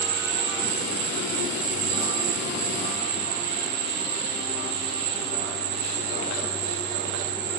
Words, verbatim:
(no speech)